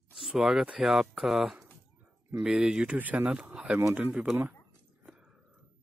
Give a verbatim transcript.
स्वागत है आपका मेरे YouTube channel high mountain people में।